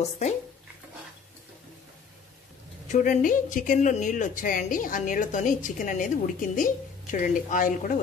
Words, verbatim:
వస్తాయి. చూడండి చికెన్ లో నీళ్లు వచ్చాయండి. ఆ నీళ్లతోనే చికెన్ అనేది ఉడికింది. చూడండి ఆయిల్ కూడా